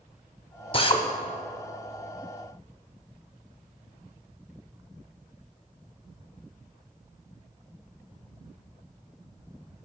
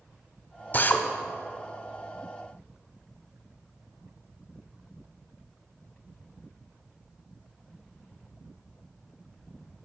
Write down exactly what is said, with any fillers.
(no speech)